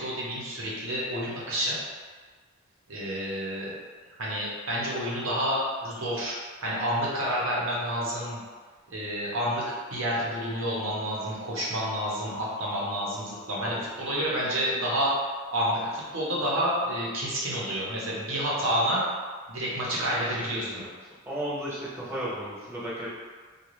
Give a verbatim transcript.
o dediğim sürekli oyun akışı. Ee, hani bence oyunu daha zor. Hani anlık karar vermen lazım. Ee, anlık bir yerde bulunuyor olman lazım. Koşman lazım, atlaman lazım, zıplaman. Hani futbola göre bence daha anlık. Futbolda daha e, keskin oluyor. Mesela bir hatana direkt maçı kaybedebiliyorsun. Ama onda işte kafa yormuyor. Full odak hep